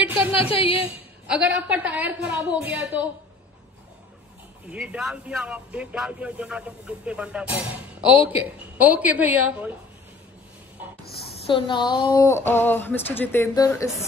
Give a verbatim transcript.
करना चाहिए अगर आपका टायर खराब हो गया तो। ये डाल दिया, अपडेट डाल दिया जोमेटो को कितने बंदा को। ओके ओके भैया। So now mister Jitendra is